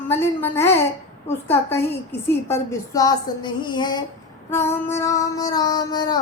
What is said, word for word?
मलिन मन है उसका कहीं किसी पर विश्वास नहीं है। राम राम राम राम।